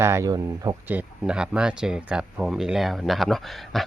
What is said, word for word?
กายนหกเจ็ดนะครับมาเจอกับผมอีกแล้วนะครับเนาะอ่ะ